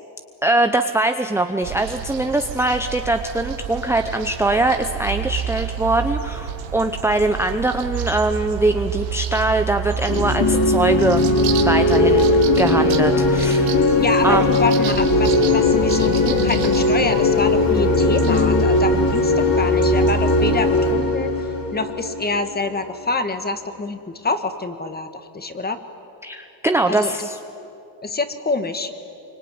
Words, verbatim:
Äh, das weiß ich noch nicht. Also zumindest mal steht da drin, Trunkenheit am Steuer ist eingestellt worden. Und bei dem anderen, ähm, wegen Diebstahl, da wird er nur als Zeuge weiterhin gehandelt. Ja, aber ähm, warte mal, was, was, wieso Trunkenheit am Steuer, das war doch nie ein Thema. Darum ging es doch gar nicht. Er war doch weder betrunken, noch ist er selber gefahren. Er saß doch nur hinten drauf auf dem Roller, dachte ich, oder? Genau, also, das, das ist jetzt komisch.